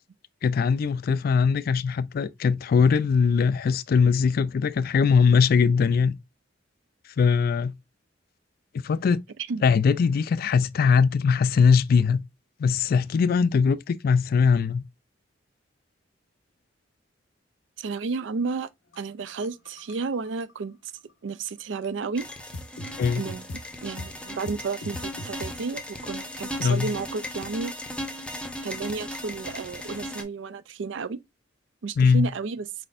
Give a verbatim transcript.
كانت عندي مختلفة عن عندك، عشان حتى كانت حوار ال- حصة المزيكا وكده كانت حاجة مهمشة جدا يعني. ففترة إعدادي دي كانت حسيتها عدت ما حسيناش بيها. بس احكي لي بقى عن تجربتك مع الثانوية العامة. ثانوية عامة أنا دخلت فيها وأنا كنت نفسيتي تعبانة أوي، اه. من يعني بعد ما طلعت من تالتة إعدادي، وكنت كان حصل اه. لي موقف يعني خلّاني أدخل آآ أولى ثانوي وأنا تخينة أوي، مش تخينة أمم. أوي بس